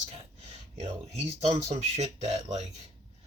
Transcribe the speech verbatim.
got, you know, he's done some shit that, like,